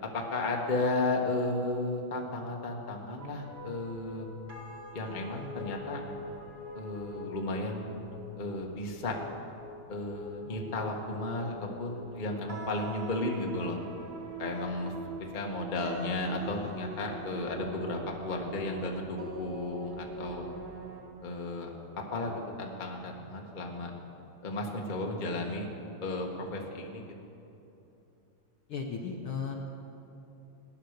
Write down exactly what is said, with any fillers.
Apakah ada, eee, tantangan-tantanganlah, eee, yang memang ternyata, eee, lumayan, eee, bisa, eee, nyita waktu Mas, ataupun yang emang paling nyebelin gitu loh? Kayak emang ketika modalnya atau ternyata, eee, ada beberapa keluarga yang nggak ngedukung atau, eee, apalah gitu tantangan-tantangan selama, eee, Mas mencoba menjalani, eee, profesi ini gitu. Ya jadi, eee